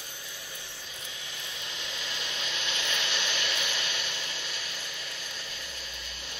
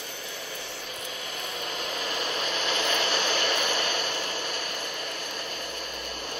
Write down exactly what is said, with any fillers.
(no speech)